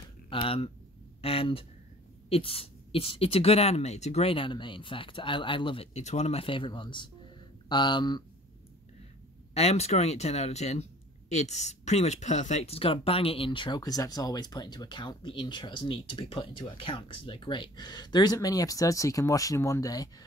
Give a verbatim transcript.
um, and it's it's it's a good anime. It's a great anime. In fact, I I love it. It's one of my favorite ones. Um, I am scoring it ten out of ten. It's pretty much perfect. It's got a banger intro, because that's always put into account. The intros need to be put into account, because they're great. There isn't many episodes, so you can watch it in one day.